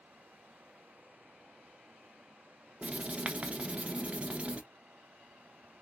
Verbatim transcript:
(no speech)